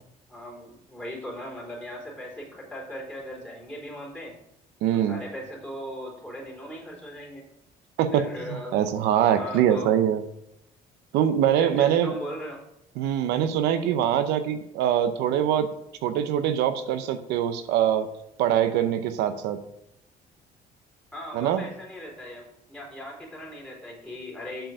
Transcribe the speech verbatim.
हाँ, वही तो ना, मतलब यहाँ से पैसे इकट्ठा करके अगर जाएंगे भी वहाँ पे, तो हम्म। सारे पैसे तो थोड़े दिनों में ही खर्च हो जाएंगे। फिर ऐसा, हाँ अ, हाँ एक्चुअली तो ऐसा ही है। तो मैंने फिर जैसे मैंने तुम बोल रहे हो। हम्म मैंने सुना है कि वहां जाके अ, थोड़े बहुत छोटे छोटे जॉब्स कर सकते हो अ, पढ़ाई करने के साथ साथ, हाँ, है वहाँ ना? पे ऐसा नहीं रहता है, यहाँ यहाँ की तरह नहीं रहता है कि अरे